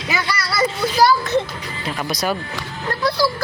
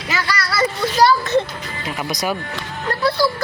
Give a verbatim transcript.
Nakakabusog. Nakabusog? Nabusog.